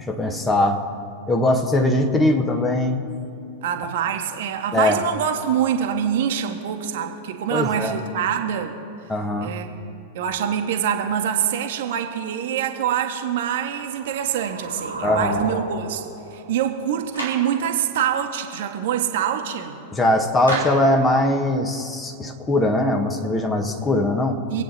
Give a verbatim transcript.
Deixa eu pensar. Eu gosto de cerveja de trigo também. Ah, da Weiss. É, a Weiss é. eu não gosto muito, ela me incha um pouco, sabe? Porque como pois ela não é, é filtrada, uhum. é, eu acho ela meio pesada. Mas a Session I P A é a que eu acho mais interessante, assim. É uhum. mais do meu gosto. E eu curto também muito a Stout. Tu já tomou Stout? Já, a Stout ela é mais escura, né? É uma cerveja mais escura, não é não? E